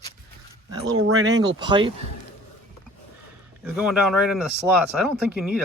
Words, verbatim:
That little right angle pipe is going down right into the slot, so I don't think you need